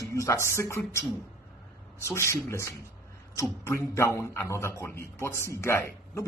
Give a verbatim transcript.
to use that secret tool so shamelessly to bring down another colleague. But see, guy, no